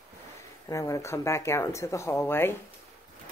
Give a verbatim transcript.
And I'm going to come back out into the hallway.